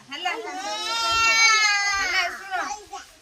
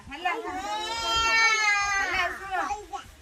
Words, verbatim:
ହେଲା ହେଲା ଶୁଣ